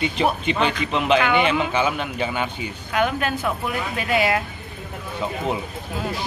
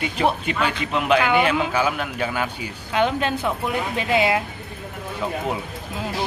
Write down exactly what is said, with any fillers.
Tipe-tipe mbak kalem, ini emang kalem dan jangan narsis. Kalem dan sokul itu beda ya? Sokul. Hmm.